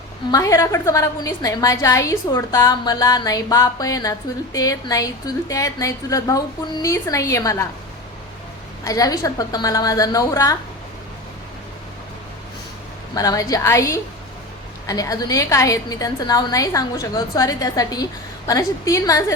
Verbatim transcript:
माहेराकडचं मला कुणीच नाही, माझी आई सोडता मला नाही, बाप आहे ना, चुलतेत नाही, चुलते आहेत नाही, चुलत भाऊ कुणीच नाहीये मला. माझ्या आयुष्यात फक्त मला माझा नवरा, मला माझी आई आणि अजून एक आहेत, मी त्यांचं नाव नाही सांगू शकत, सॉरी त्यासाठी. पण अशी तीन माणसं